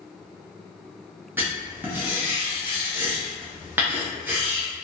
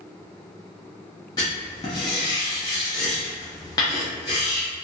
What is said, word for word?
(no speech)